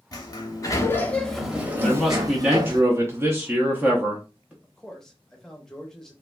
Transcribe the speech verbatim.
There must be danger of it this year, if ever. Of course. I found George's